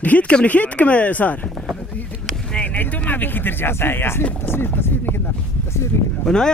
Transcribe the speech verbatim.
نخيتكم نخيتكم صار. नहीं नहीं तुम अभी किधर जाता है यार? तस्वीर तस्वीर तस्वीर निकलना तस्वीर निकलना.